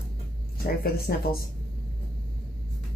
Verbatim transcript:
Sorry for the sniffles.